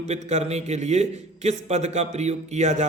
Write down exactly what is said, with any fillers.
निरूपित करने के लिए किस पद का प्रयोग किया जाता है?